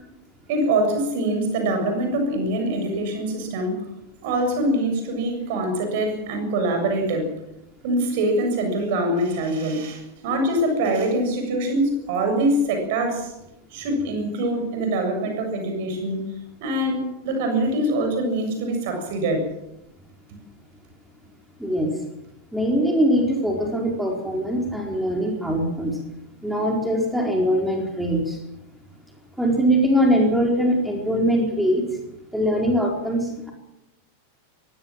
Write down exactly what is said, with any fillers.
It also seems the development of Indian education system also needs to be concerted and collaborative from the state and central governments as well. Not just the private institutions, all these sectors should include in the development of education and the communities also needs to be succeeded. Yes, mainly we need to focus on the performance and learning outcomes, not just the enrollment rates. Concentrating on enrollment, enrollment rates, the learning outcomes